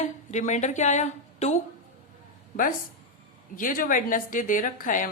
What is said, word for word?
Reminder क्या आया, to. बस ये जो वेडनेसडे दे रखा है